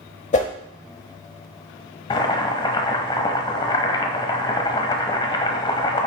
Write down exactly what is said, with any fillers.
(no speech)